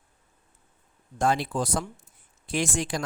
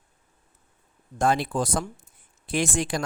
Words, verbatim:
దానికోసం కేసీ